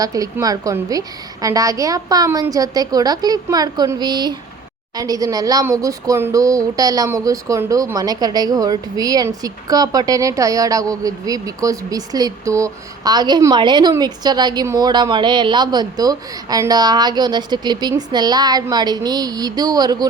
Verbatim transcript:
Click ಮಾಡ್ಕೊಂಡ್ವಿ and ಹಾಗೆ ಅಪ್ಪ ಅಮ್ಮನ ಜೊತೆ ಕೂಡ ಕ್ಲಿಕ್ ಮಾಡ್ಕೊಂಡ್ವಿ. ಆ್ಯಂಡ್ ಇದನ್ನೆಲ್ಲ ಮುಗಿಸ್ಕೊಂಡು ಊಟ ಎಲ್ಲ ಮುಗಿಸ್ಕೊಂಡು ಮನೆ ಕಡೆಗೆ ಹೊರಟ್ವಿ. ಆ್ಯಂಡ್ ಸಿಕ್ಕಾಪಟ್ಟೆನೇ ಟಯರ್ಡ್ ಆಗೋಗಿದ್ವಿ ಬಿಕಾಸ್ ಬಿಸಿಲಿತ್ತು, ಹಾಗೆ ಮಳೆನೂ ಮಿಕ್ಸ್ಚರ್ ಆಗಿ ಮೋಡ ಮಳೆ ಎಲ್ಲ ಬಂತು. ಆ್ಯಂಡ್ ಹಾಗೆ ಒಂದಷ್ಟು ಕ್ಲಿಪ್ಪಿಂಗ್ಸ್ನೆಲ್ಲ ಆ್ಯಡ್ ಮಾಡಿದ್ದೀನಿ. ಇದುವರೆಗೂ